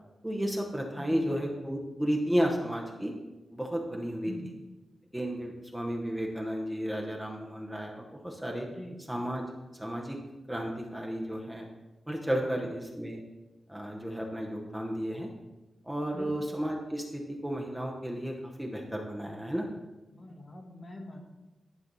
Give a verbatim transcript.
तो ये सब प्रथाएँ जो है कु कुरीतियाँ समाज की बहुत बनी हुई थी। लेकिन वि स्वामी विवेकानंद जी, राजा राम मोहन राय और बहुत सारे समाज सामाजिक क्रांतिकारी जो हैं, बढ़-चढ़कर इसमें अ, जो है अपना योगदान दिए हैं और समाज की स्थिति को महिलाओं के लिए काफ़ी बेहतर बनाया है ना?